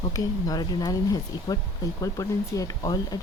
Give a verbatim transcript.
Okay, noradrenaline has equal equal potency at all